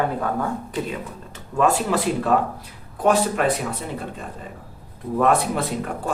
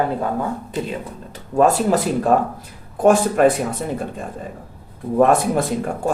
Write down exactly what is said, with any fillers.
निकालना क्लियर कर लेते हैं। वॉशिंग मशीन का कॉस्ट प्राइस यहाँ से निकल के आ जाएगा। वॉशिंग मशीन का कॉस्ट